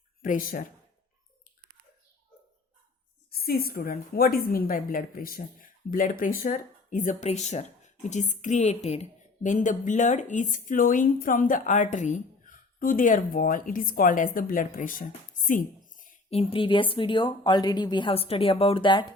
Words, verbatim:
pressure. See student, what is mean by blood pressure? Blood pressure is a pressure which is created when the blood is flowing from the artery to their wall. It is called as the blood pressure. See, in previous video already we have studied about that.